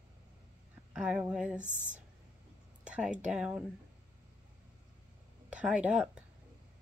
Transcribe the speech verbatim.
I was tied down, tied up